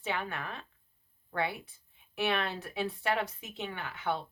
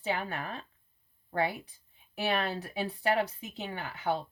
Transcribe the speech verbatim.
understand that, right? And instead of seeking that help